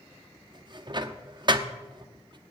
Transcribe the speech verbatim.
(no speech)